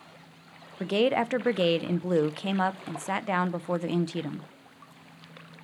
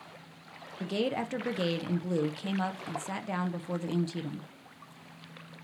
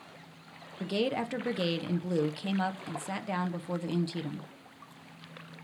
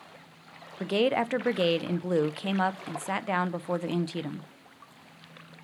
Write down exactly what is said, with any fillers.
Brigade after brigade in blue came up and sat down before the Antietam.